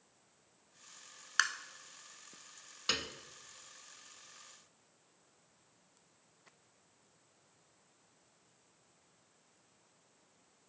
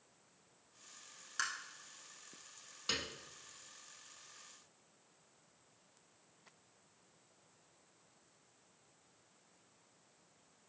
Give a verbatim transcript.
(no speech)